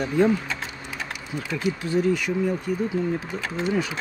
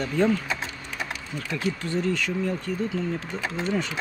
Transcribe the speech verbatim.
Объем. Может, какие-то пузыри еще мелкие идут, но мне подозрение, что